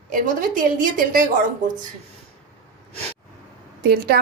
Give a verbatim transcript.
এর মধ্যে আমি তেল দিয়ে তেলটাকে গরম করছি। তেলটা